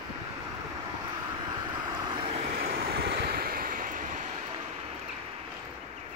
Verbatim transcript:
(no speech)